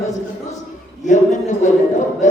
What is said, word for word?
ቅዱስ የምንወለደው